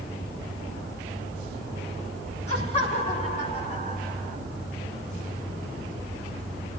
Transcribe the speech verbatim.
(no speech)